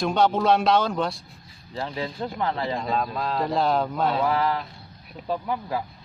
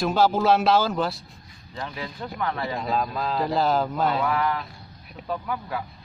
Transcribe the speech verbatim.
Sumpah puluhan tahun, Bos. Yang Densus mana yang lama? Udah lama. Stop map enggak?